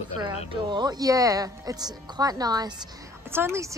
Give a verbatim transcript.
for outdoor. Yeah, it's quite nice. It's only